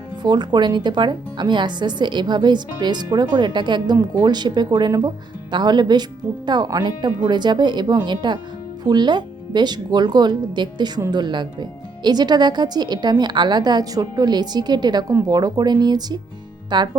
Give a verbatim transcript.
Fold করে নিতে পারেন। আমি আস্তে আস্তে এভাবেই প্রেস করে করে এটাকে একদম গোল শেপে করে নেব, তাহলে বেশ পুরটাও অনেকটা ভরে যাবে এবং এটা ফুললে বেশ গোল গোল দেখতে সুন্দর লাগবে। এই যেটা দেখাচ্ছি এটা আমি আলাদা ছোট্ট লেচি কেটে এরকম বড় করে নিয়েছি। তারপর